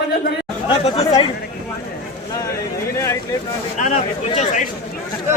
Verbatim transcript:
కొంచెం సైడ్